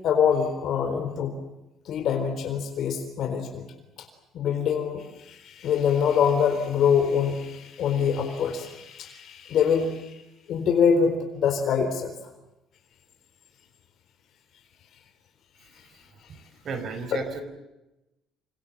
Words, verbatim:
evolve uh, into three dimensional space management. Building will no longer grow on, only upwards. They will integrate with the sky itself. Yeah, manufacturing